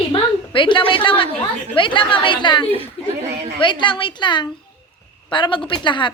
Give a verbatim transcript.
Wait lang, wait lang. Wait lang, wait lang. Wait lang, wait lang. Para magupit lahat.